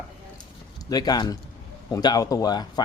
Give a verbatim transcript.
ด้วยการผมจะเอาตัว